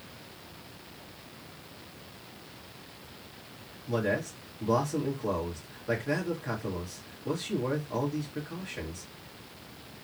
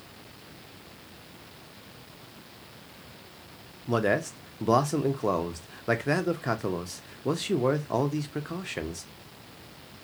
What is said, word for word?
Modeste blossomed and closed, like that of Catullus. Was she worth all these precautions?